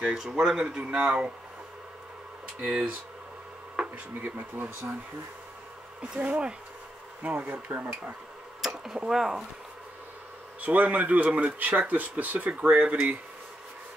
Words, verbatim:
Okay, so what I'm going to do now is, actually, let me get my gloves on here. You threw it away. No, I got a pair in my pocket. Well. So what I'm going to do is I'm going to check the specific gravity